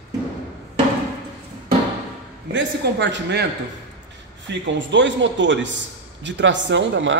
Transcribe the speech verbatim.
Nesse compartimento ficam os dois motores de tração da máquina.